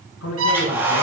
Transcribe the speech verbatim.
Come